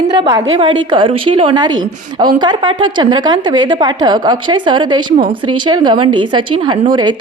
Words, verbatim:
बागेवाडीकर, Rishi Lonari, Omkar Pathak, Chandrakant Ved Pathak, Akshay sir Deshmukh, Srisaila Gawandi, Sachin हन्नुरे,